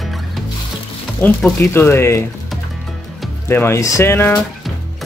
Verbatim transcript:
un poquito de, de maicena